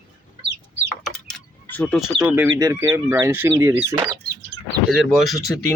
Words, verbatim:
ছোট ছোট বেবিদেরকে ব্রাইন শিম দিয়ে দিছি। এদের বয়স হচ্ছে তিন